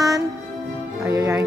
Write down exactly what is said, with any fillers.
Ai ai ai.